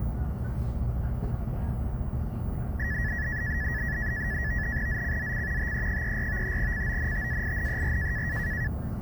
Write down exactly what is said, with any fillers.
(no speech)